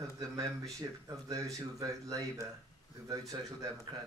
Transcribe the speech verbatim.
of the membership of those who vote Labour, who vote Social Democrat,